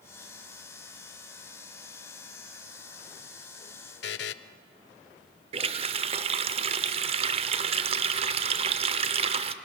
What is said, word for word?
(no speech)